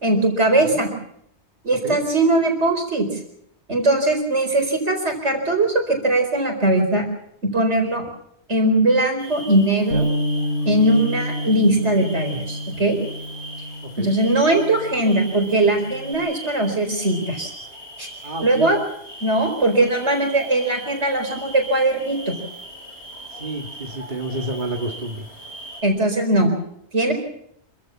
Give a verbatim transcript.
en tu cabeza y estás lleno de post-its. Entonces necesitas sacar todo eso que traes en la cabeza y ponerlo en blanco y negro en una lista de tareas, ¿ok? Entonces no en tu agenda, porque la agenda es para hacer citas. Luego, no, porque normalmente en la agenda la usamos de cuadernito. Sí, sí, sí, tenemos esa mala costumbre. Entonces no, tiene